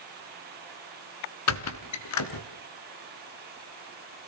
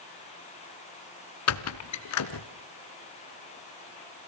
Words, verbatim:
(no speech)